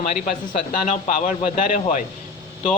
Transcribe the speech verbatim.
તમારી પાસે સત્તાનો પાવર વધારે હોય તો